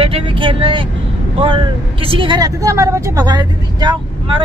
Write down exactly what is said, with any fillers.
बेटे भी खेल रहे और किसी के घर आते थे हमारे बच्चे भगा देते थे, जाओ मारो